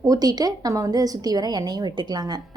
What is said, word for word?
ஊற்றிட்டு நம்ம வந்து சுற்றி வர எண்ணெயும் விட்டுக்கலாங்க.